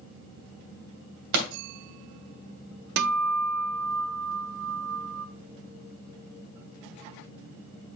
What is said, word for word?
(no speech)